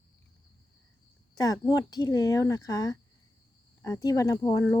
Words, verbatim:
จากงวดที่แล้วนะคะที่วรรณพรล